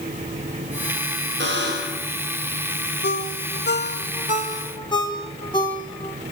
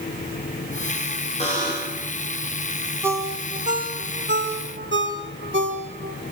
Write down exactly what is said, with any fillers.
(no speech)